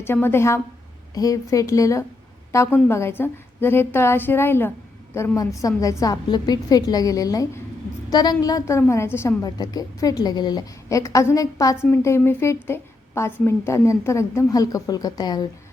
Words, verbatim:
त्याच्यामध्ये हा हे फेटलेलं टाकून बघायचं. जर हे तळाशी राहिलं तर मन समजायचं आपलं पीठ फेटलं गेलेलं नाही. तरंगलं तर म्हणायचं शंभर टक्के फेटलं गेलेलं आहे. एक अजून एक पाच मिनटं मी फेटते. पाच मिनटानंतर एकदम हलकं फुलकं तयार होईल.